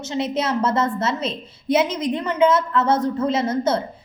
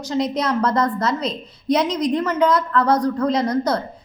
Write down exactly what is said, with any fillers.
पक्षनेते अंबादास दानवे यांनी विधिमंडळात आवाज उठवल्यानंतर